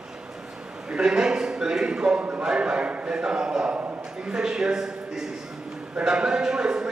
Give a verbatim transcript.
It remains the leading cause of the worldwide death among the infectious disease. The W H O